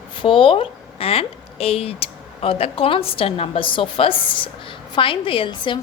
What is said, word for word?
four and eight are the constant numbers. So first find the L C M